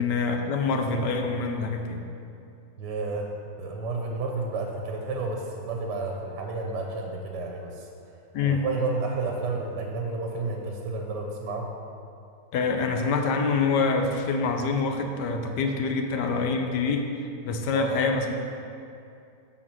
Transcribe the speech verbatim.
ان افلام مارفل ايرون مان الحاجات دي. ياه، مارفل مارفل بقى كانت حلوه، بس دلوقتي بقى حاليا بقى مش قد كده يعني. بس والله امم. هو من احلى الافلام الاجنبي اللي هو فيلم انترستيلر ده، لو تسمعه. آه، انا سمعت عنه ان هو فيلم عظيم واخد تقييم كبير جدا على اي ام دي بي، بس انا اه الحقيقه ما سمعت.